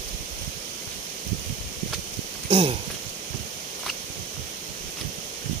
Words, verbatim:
Oh.